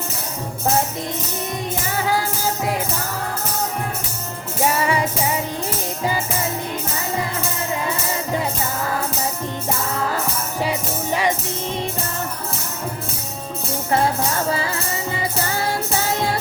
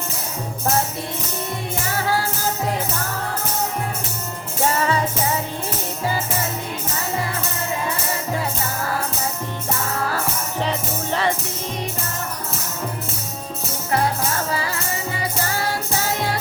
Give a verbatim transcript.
पति यह मते भाव यह चरित कलि मनहर गदामति दास तुलसी सुख भवन